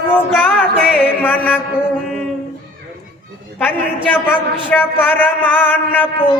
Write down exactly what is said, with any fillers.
మనకు పంచపక్ష పరమాన్నపు